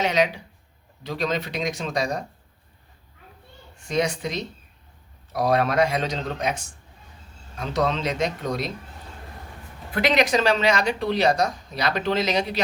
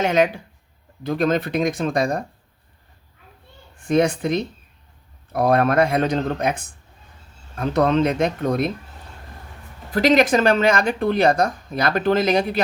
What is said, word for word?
Halide जो कि हमारी फिटिंग रिएक्शन बताया था, सी एच थ्री और हमारा हेलोजन ग्रुप एक्स, हम तो हम लेते हैं क्लोरीन। फिटिंग रिएक्शन में हमने आगे टू लिया था, यहाँ पे टू नहीं लेंगे क्योंकि